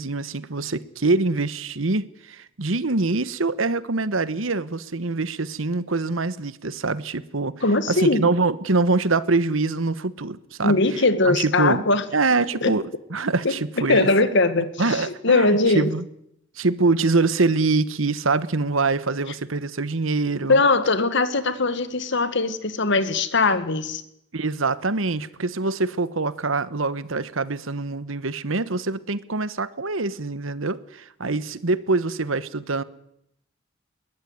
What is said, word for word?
assim que você queira investir, de início eu recomendaria você investir assim em coisas mais líquidas, sabe? Tipo, Como assim, que assim? não vão, que não vão te dar prejuízo no futuro, sabe? Então, Líquidos, tipo, água. é, tipo, tipo Brincadeira, isso. brincadeira. Não, diz. Tipo, tipo Tesouro Selic, sabe? Que não vai fazer você perder seu dinheiro. Pronto, no caso você tá falando de que são aqueles que são mais estáveis? Exatamente, porque se você for colocar logo entrar de cabeça no mundo do investimento, você tem que começar com esses, entendeu? Aí se- depois você vai estudando